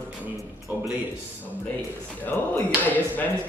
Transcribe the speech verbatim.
Um, obleias. Obleias. Oh, yeah, your Spanish